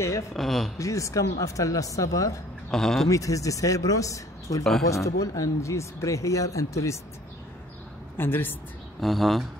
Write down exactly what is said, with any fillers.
Uh-huh. Jesus come after Last Supper uh-huh. to meet his disciples, twelve uh-huh. apostles, and Jesus pray here and to rest and rest. Uh-huh.